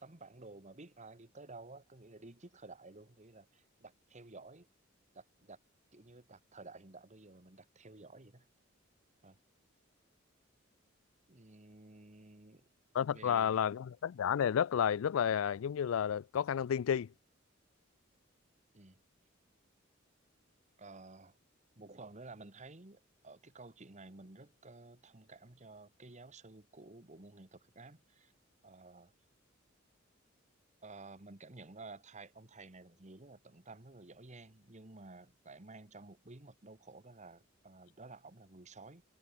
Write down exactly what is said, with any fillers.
tấm bản đồ mà biết ai đi tới đâu á, có nghĩa là đi trước thời đại luôn, nghĩa là đặt theo dõi, đặt đặt kiểu như đặt thời đại hiện đại bây giờ mình đặt theo dõi vậy đó. À. Uhm, Nói thật về... là là tác giả này rất là rất là giống như là có khả năng tiên tri. Ừ. À, một phần nữa là mình thấy ở cái câu chuyện này mình rất uh, thông cảm cho cái giáo sư của bộ môn nghệ thuật hắc ám. Uh, uh, mình cảm nhận là thầy ông thầy này là một người rất là tận tâm, rất là giỏi giang, nhưng mà lại mang trong một bí mật đau khổ, đó là uh, đó là ổng là người sói.